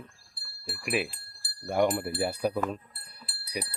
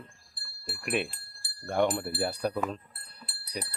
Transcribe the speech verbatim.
इकडे गावामध्ये जास्त करून शेत